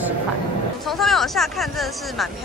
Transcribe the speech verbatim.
十块。从上面往下看，真的是蛮漂